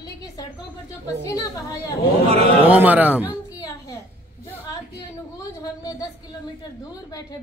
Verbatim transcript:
की सड़कों पर जो पसीना बहाया है, ओम आराम किया है, जो आपकी अनुगूंज हमने दस किलोमीटर दूर बैठे